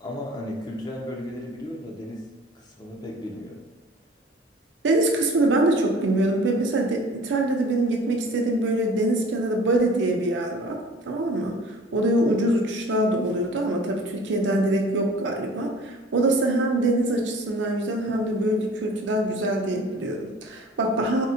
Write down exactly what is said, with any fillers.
Ama hani kültürel bölgeleri biliyorum da deniz kısmını pek bilmiyorum. Deniz kısmını ben de çok bilmiyorum. Ve mesela de, İtalya'da benim gitmek istediğim böyle deniz kenarı Bari diye bir yer var. Tamam mı? Oraya ucuz uçuşlar da oluyordu ama tabii Türkiye'den direkt yok galiba. Orası hem deniz açısından güzel hem de böyle kültürel güzel diye biliyorum. Bak daha